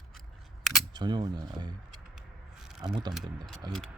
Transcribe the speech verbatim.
전혀 그냥 아예 아무것도 안 됩니다. 아예